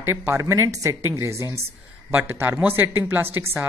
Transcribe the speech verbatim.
a permanent setting resins, but thermosetting plastics are